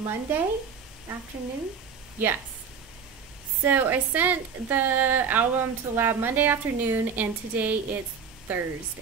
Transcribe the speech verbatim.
Monday afternoon? Yes. So I sent the album to the lab Monday afternoon, and today it's Thursday.